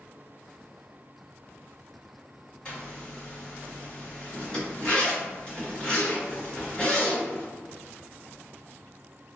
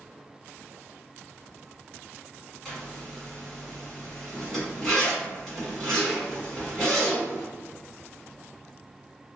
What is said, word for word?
(no speech)